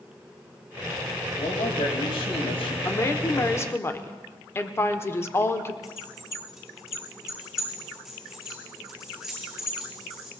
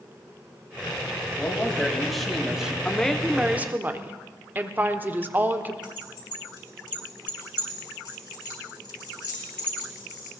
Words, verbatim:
A man who marries for money and finds it is all in